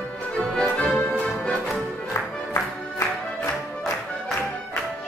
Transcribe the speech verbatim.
(no speech)